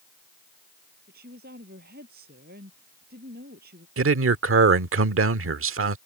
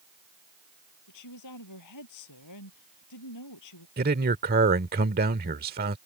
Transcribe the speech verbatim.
But she was out of her head, sir, and didn't know what she was... Get in your car and come down here as fast.